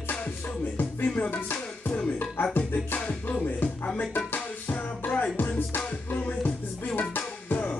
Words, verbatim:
Try to shoot me, female be stuck to me. I think they try to glue me. I make the party shine bright when it started glooming. This beat was